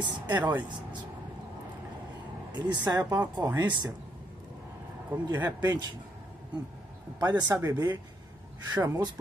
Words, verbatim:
heróis. Ele saiu para uma ocorrência, como de repente, um, o pai dessa bebê chamou os